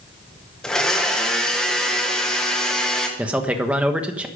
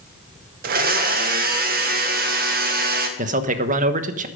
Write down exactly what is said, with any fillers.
Guess I'll take a run over to check.